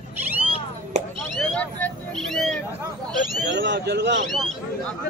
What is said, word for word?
Jalgaon Jalgaon